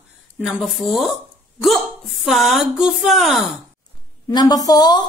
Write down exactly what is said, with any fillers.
Number four, gu, fa, gufa. Number four,